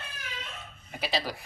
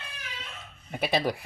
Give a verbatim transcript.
Nakita doon.